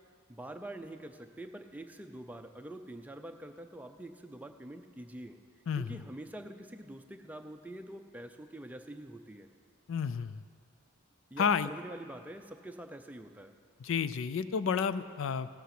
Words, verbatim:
बार बार नहीं कर सकते, पर एक से दो बार, अगर वो तीन चार बार करता है तो आप भी एक से दो बार पेमेंट कीजिए। हुँ, क्योंकि हुँ। हमेशा अगर किसी की दोस्ती खराब होती है तो वो पैसों की वजह से ही होती है। हुँ, हुँ। ये आप हाँ, समझने वाली बात है, सबके साथ ऐसा ही होता है। जी, जी, ये तो बड़ा अ